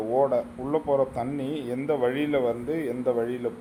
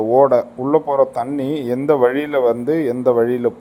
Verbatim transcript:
ஓடை உள்ளே போகிற தண்ணி எந்த வழியில் வந்து எந்த வழியில்